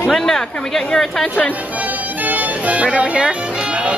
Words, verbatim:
Linda, can we get your attention? Right over here.